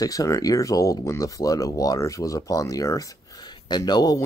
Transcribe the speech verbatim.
six hundred years old when the flood of waters was upon the earth. And Noah